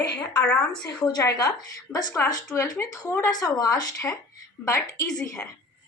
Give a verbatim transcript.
है, आराम से हो जाएगा। बस क्लास ट्वेल्व में थोड़ा सा वास्ट है बट इजी है।